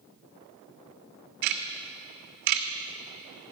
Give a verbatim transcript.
(no speech)